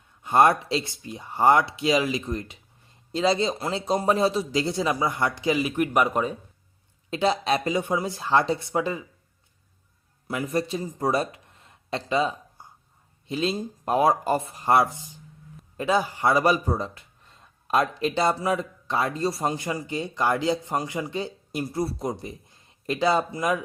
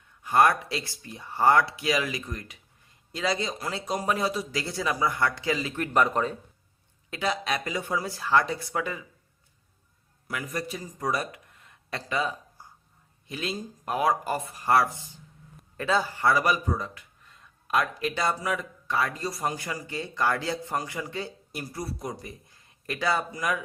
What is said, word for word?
Heart XP, heart care liquid. এর আগে অনেক কোম্পানি হয়তো দেখেছেন আপনার হার্ট কেয়ার লিকুইড বার করে। এটা Apollo pharmacy heart এক্সপার্টের manufacturing product, একটা হিলিং পাওয়ার অফ হার্বস। এটা হার্বাল প্রোডাক্ট, আর এটা আপনার কার্ডিও ফাংশনকে কার্ডিয়াক ফাংশনকে ইমপ্রুভ করবে। এটা আপনার